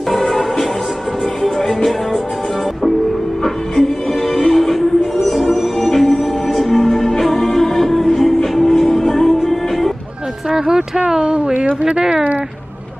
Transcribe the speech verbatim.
That's our hotel way over there.